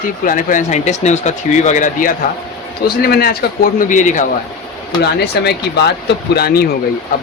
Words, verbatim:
पुराने पुराने साइंटिस्ट ने उसका थ्योरी वगैरह दिया था, तो इसलिए मैंने आज का कोट में भी ये लिखा हुआ है, पुराने समय की बात तो पुरानी हो गई, अब